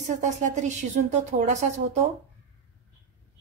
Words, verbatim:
दिसत असला तरी शिजून तो थोडासाच होतो.